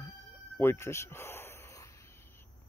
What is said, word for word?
waitress.